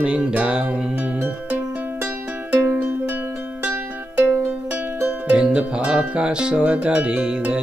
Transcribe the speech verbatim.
down in the park I saw a daddy with